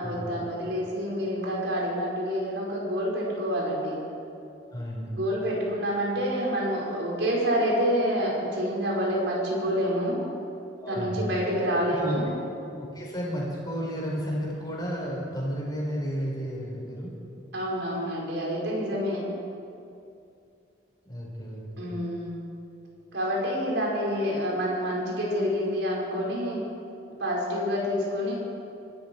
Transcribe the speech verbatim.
వద్దని వదిలేసి మీరిందాక అడిగినట్టుగా ఏదైనా ఒక గోల్ పెట్టుకోవాలండి. అవునండి. గోల్ పెట్టుకున్నామంటే మనం ఒకేసారి అయితే చేంజ్ అవ్వలేము, మర్చిపోలేము. దాని నుంచి అవునండి. బయటికి అంటే రాలేము. ఒకేసారి మర్చిపోలేరనే సంగతి కూడా తొందరగానే రియలైజ్ అయ్యారండి మీరు? అవునవునండి. అదైతే నిజమే. ఓకే. ఓకే. హ్మ్. కాబట్టి దాన్ని ఆహ్, మన మంచికే జరిగింది అనుకోని పాజిటివ్‌గా తీసుకొని